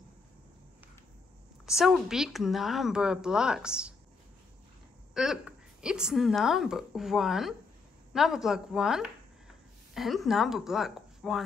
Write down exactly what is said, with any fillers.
So big number of blocks. Look, it's number one, number block one, and number block one.